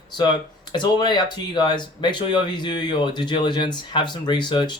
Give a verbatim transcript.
So it's all really up to you guys. Make sure you obviously do your due diligence, have some research,